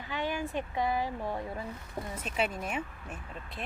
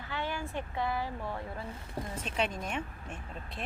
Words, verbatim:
하얀 색깔 뭐 이런 색깔이네요. 네, 이렇게